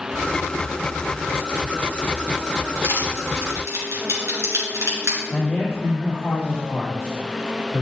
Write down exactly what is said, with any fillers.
And yet, in the heart of hearts,